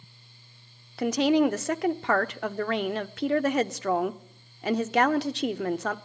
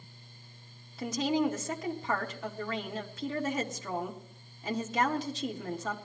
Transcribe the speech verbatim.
containing the second part of the reign of Peter the Headstrong and his gallant achievements on